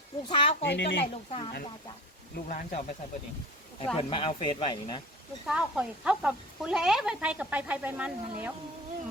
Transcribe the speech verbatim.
ลูกสาวคอยก็ได้ลูกสาวจ้าจ้าลูกร้านเจ้าไปใส่ประเดี๋ยวไอ้เพิ่นมาเอาเฟซไว้นี่นะลูกสาวคอยเขากับผู้เล่ไปไปกับไปไปไปมันมาแล้ว